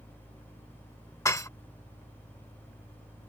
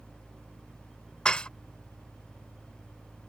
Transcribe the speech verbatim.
(no speech)